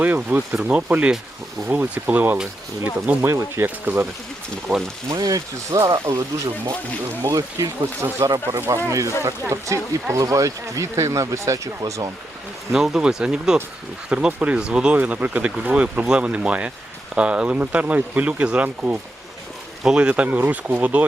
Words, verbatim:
Ви в Тернополі вулиці поливали літом, ну мили, чи як сказати, буквально? Миють зараз, але дуже в малих кількостях. Зараз переважно їдуть тракторці і поливають квіти на висячих вазонах. Ну, дивись, анекдот. В Тернополі з водою, наприклад, як у Львові, проблеми немає. А елементарно від пилюки зранку полити там грузьку водою.